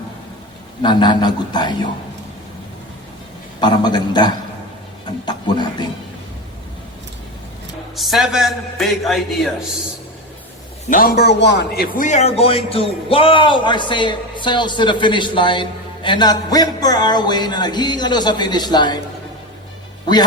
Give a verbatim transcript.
nananago tayo para maganda ang takbo natin. Seven big ideas. Number one, if we are going to wow ourselves to the finish line and not whimper our way na naging ano sa finish line,